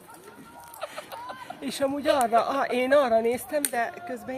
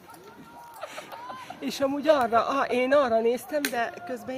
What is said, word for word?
És amúgy arra, ah, én arra néztem, de közben